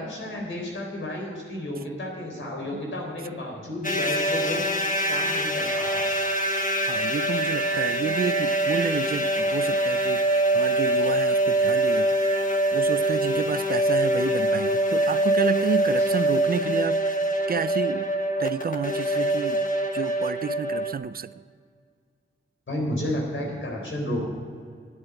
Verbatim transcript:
दर्शन है देश का कि भाई उसकी योग्यता के हिसाब योग्यता होने के बावजूद भी भाई वो काम नहीं कर पा रहा। हाँ, ये तो मुझे लगता है ये भी एक मूल्य नीचे हो सकता है कि हमारे जो युवा है उस पर ध्यान दीजिए। वो सोचते हैं जिनके पास पैसा है वही बन पाएंगे। तो आपको क्या लगता है कि करप्शन रोकने के लिए आप क्या ऐसी तरीका होना चाहिए जिससे कि जो पॉलिटिक्स में करप्शन रुक सके? भाई मुझे लगता है कि करप्शन रोक